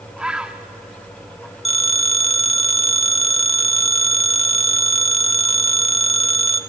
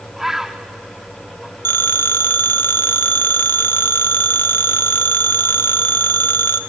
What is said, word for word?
(no speech)